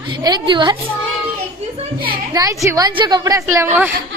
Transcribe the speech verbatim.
एक दिवस नाही शिवांचे कपडे असल्यामुळे